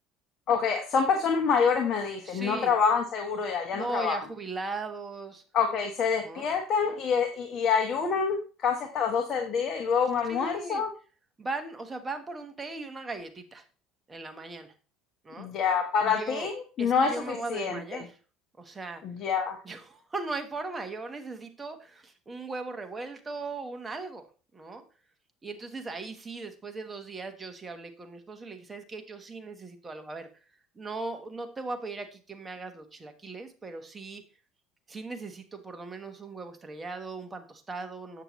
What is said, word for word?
Okey, son personas mayores, me dices, no Sí. trabajan seguro ya, ya no No, ya trabajan. jubilados, Okey, se ¿no? despiertan y, eh, y y ayunan casi hasta las doce del día y luego un almuerzo. Sí, van, o sea, van por un té y una galletita en la mañana, ¿no? Ya, Y para ti yo, es no que es yo me voy a desmayar. suficiente. O sea, Ya. yo no hay forma, yo necesito un huevo revuelto, un algo, ¿no? Y entonces ahí sí, después de dos días, yo sí hablé con mi esposo y le dije: "¿Sabes qué? Yo sí necesito algo. A ver, no no te voy a pedir aquí que me hagas los chilaquiles, pero sí sí necesito por lo menos un huevo estrellado, un pan tostado", ¿no?